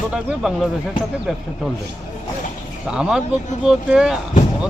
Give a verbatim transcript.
থাকবে, বাংলাদেশের সাথে ব্যবসা চলবে। তা আমার বক্তব্য হচ্ছে